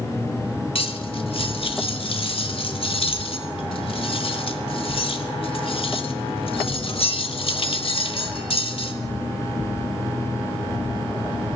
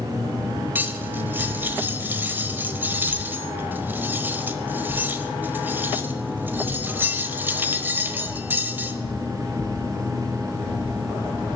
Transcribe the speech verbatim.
(no speech)